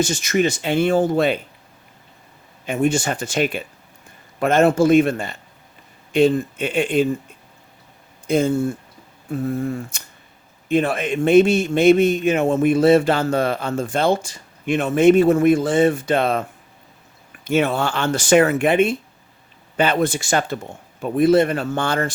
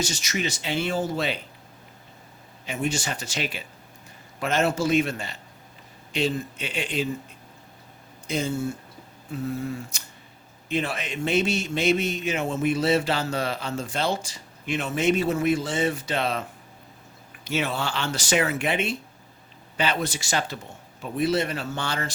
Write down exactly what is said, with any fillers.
just treat us any old way, and we just have to take it. But I don't believe in that. In in in, mm, you know, maybe maybe you know when we lived on the on the veldt, you know, maybe when we lived, uh, you know, on the Serengeti, that was acceptable. But we live in a modern